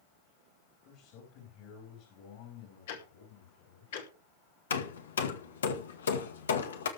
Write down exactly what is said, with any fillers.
Her silken hair was long and like golden feathers.